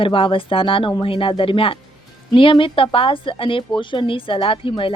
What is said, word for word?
ગર્ભાવસ્થાના નવ મહિના દરમિયાન નિયમિત તપાસ અને પોષણની સલાહથી મહિલા